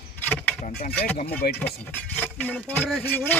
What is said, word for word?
అంటే గమ్ము బయటకు వస్తుంది. మన పౌడర్ వేసింది కూడా